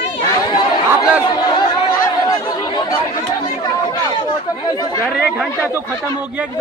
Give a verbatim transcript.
एक घंटा तो खत्म हो गया।